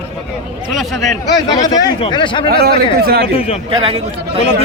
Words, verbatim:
ষোলোশো দেন।